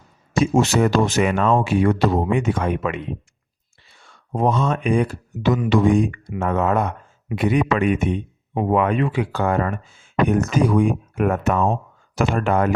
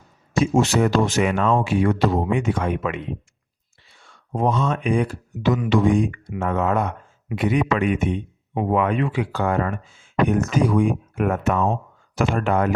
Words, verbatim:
कि उसे दो सेनाओं की युद्ध भूमि दिखाई पड़ी। वहां एक दुंदुभी नगाड़ा गिरी पड़ी थी। वायु के कारण हिलती हुई लताओं तथा डाली